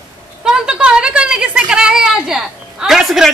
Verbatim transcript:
कौन तो कहबे करने किससे करा है आज? कैसे